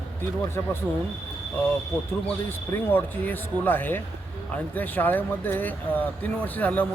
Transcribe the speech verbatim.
तीन वर्षापासून कोथरूडमध्ये स्प्रिंग वॉर्डची स्कूल आहे आणि त्या शाळेमध्ये तीन वर्ष झालं